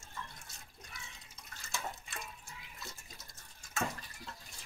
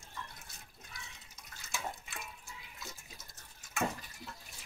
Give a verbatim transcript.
(no speech)